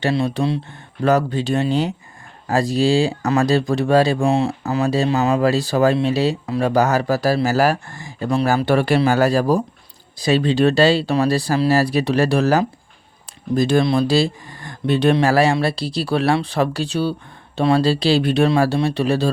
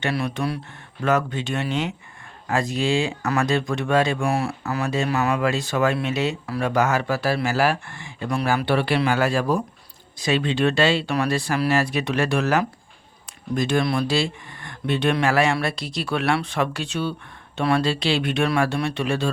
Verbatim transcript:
একটা নতুন blog video নিয়ে আজকে আমাদের পরিবার এবং আমাদের মামা বাড়ির সবাই মিলে আমরা বাহারপাতার মেলা এবং রামতরকের মেলা যাব। সেই ভিডিওটাই তোমাদের সামনে আজকে তুলে ধরলাম। ভিডিওর মধ্যে ভিডিওর মেলায় আমরা কি কি করলাম সব কিছু তোমাদেরকে এই ভিডিওর মাধ্যমে তুলে ধর